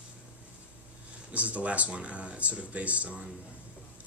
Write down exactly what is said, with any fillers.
This is the last one. Uh, it's sort of based on